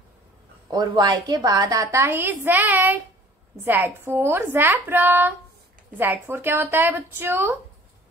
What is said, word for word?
और Y के बाद आता है Z, Z for zebra। Z for क्या होता है बच्चों?